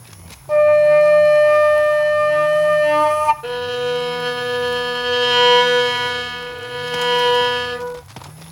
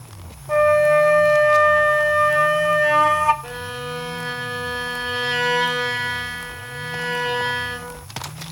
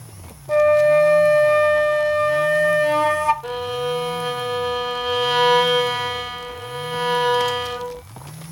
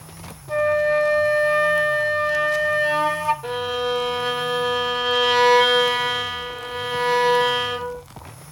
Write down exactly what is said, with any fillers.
(no speech)